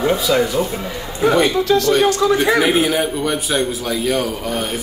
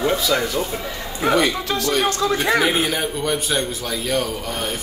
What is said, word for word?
website is open now. Yeah, Wait, but the Canadian website was like, yo, uh, if